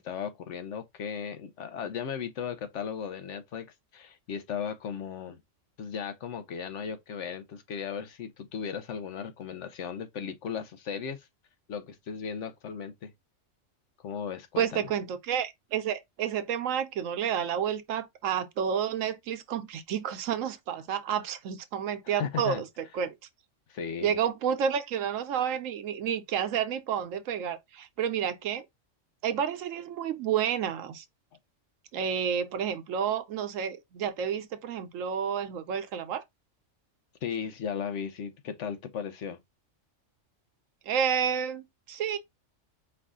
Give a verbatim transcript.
estaba ocurriendo que ah, ya me vi todo el catálogo de Netflix y estaba como, pues ya como que ya no hay yo que ver, entonces quería ver si tú tuvieras alguna recomendación de películas o series, lo que estés viendo actualmente. ¿Cómo ves? Pues te Cuéntame. cuento que ese, ese tema de que uno le da la vuelta a todo Netflix completico, eso nos pasa absolutamente a todos, te cuento. Sí, Llega un punto en el que uno no sabe ni, ni, ni qué hacer ni para dónde pegar. Pero mira que hay varias series muy buenas. Eh, por ejemplo, no sé, ¿ya te viste, por ejemplo, el juego del calamar? sí, sí, ya la vi, sí, ¿qué tal te pareció? Eh, sí,